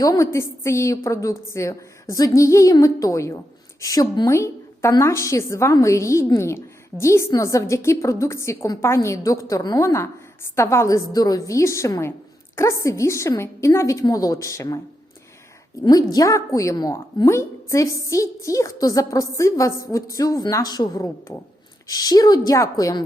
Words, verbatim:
знайомитись з цією продукцією з однією метою, щоб ми та наші з вами рідні дійсно завдяки продукції компанії доктор Нона ставали здоровішими, красивішими і навіть молодшими. Ми дякуємо. Ми – це всі ті, хто запросив вас в цю в нашу групу. Щиро дякуємо